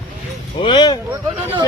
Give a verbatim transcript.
ਓਏ